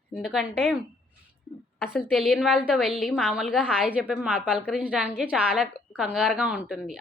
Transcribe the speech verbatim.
ఎందుకంటే అసలు తెలియని వాళ్ళతో వెళ్ళి మామూలుగా హాయ్ చెప్పి మా పలకరించడానికి చాలా కంగారుగా ఉంటుంది.